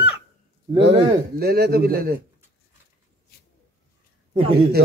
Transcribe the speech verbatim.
ले ले ले ले तो भी ले ले